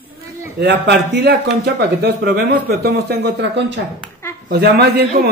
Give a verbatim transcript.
La partí la concha para que todos probemos, pero todos tengo otra concha. O sea, más bien como